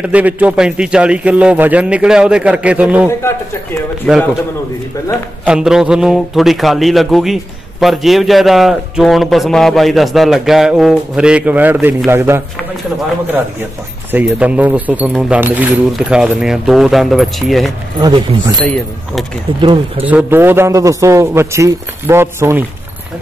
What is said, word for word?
ਦੇ ਵਿੱਚੋਂ पैंती चाली किलो वजन निकलिया ਉਹਦੇ ਕਰਕੇ ਤੁਹਾਨੂੰ ਘੱਟ ਚੱਕਿਆ ਬੱਚੀ ਦਰਦ ਬਣਾਉਂਦੀ ਸੀ ਪਹਿਲਾਂ ਅੰਦਰੋਂ ਤੁਹਾਨੂੰ ਥੋੜੀ ਖਾਲੀ ਲੱਗੂਗੀ पर जेब ज्यादा चोण पसमा बाई दसदा लगा वो हरेक वैड़ दे नहीं लगता कन्फर्म करा दिए आपां सही है दंदों दोस्तों थोनों दंद भी जरूर दिखा देने दो दंद वच्छी है सही है ओके इधरों सो दो दंद दोस्तों वच्छी बहुत सोहनी